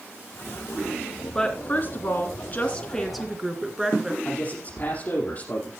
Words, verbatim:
But first of all, just fancy the group at breakfast. I guess it's passed over, spoken